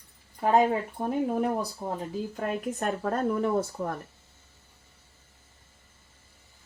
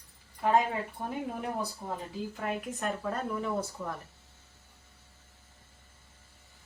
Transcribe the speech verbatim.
కడాయి పెట్టుకొని నూనె పోసుకోవాలి. డీప్ ఫ్రైకి సరిపడా నూనె పోసుకోవాలి.